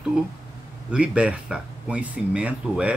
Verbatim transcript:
liberta. Conhecimento é